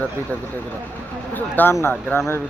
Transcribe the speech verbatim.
দুইটা দুইটা করে দাম না গ্রামের